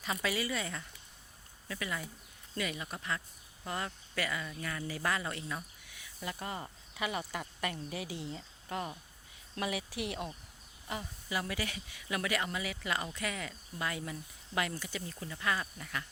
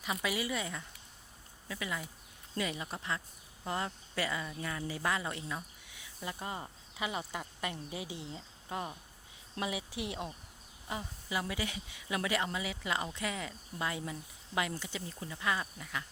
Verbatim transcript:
ทำไปเรื่อยๆค่ะไม่เป็นไรเหนื่อยเราก็พักเพราะว่าเป็นงานในบ้านเราเองเนาะแล้วก็ถ้าเราตัดแต่งได้ดีก็เมล็ดที่ออกเออเราไม่ได้เราไม่ได้เอาเมล็ดเราเอาแค่ใบมันใบมันก็จะมีคุณภาพนะคะ